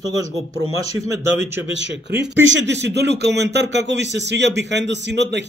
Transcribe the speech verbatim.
Тогаш го промашивме, Давидче беше крив. Пишете си долу коментар како ви се свиѓа behind the scene-от на